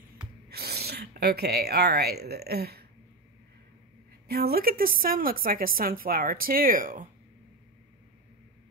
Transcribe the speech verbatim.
Okay, all right. Now look at the sun, looks like a sunflower too.